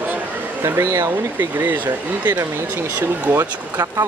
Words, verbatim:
Também é a única igreja inteiramente em estilo gótico catalão.